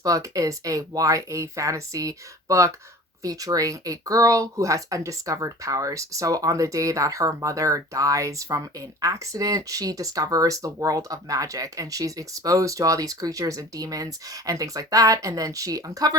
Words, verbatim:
book is a Y A fantasy book featuring a girl who has undiscovered powers. So on the day that her mother dies from an accident, she discovers the world of magic and she's exposed to all these creatures and demons and things like that. And then she uncovers